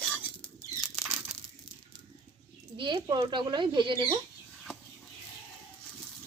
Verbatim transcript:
দিয়ে পরোটাগুলো আমি ভেজে নেব।